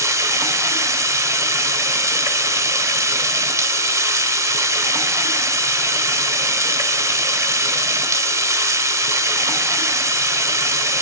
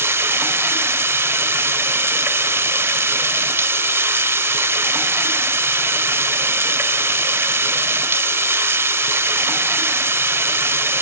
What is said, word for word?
(no speech)